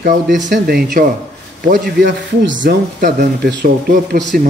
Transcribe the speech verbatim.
o descendente, ó. Pode ver a fusão que tá dando, pessoal. Tô aproximando